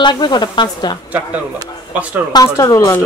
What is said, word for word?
লাগবে কটা? পাঁচটা, চারটা রোলার, পাঁচটা রোলার, পাঁচটা রোলার